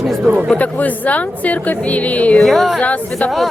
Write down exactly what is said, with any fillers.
Здоровья. Вот так вы за церковь или я за светофор? За...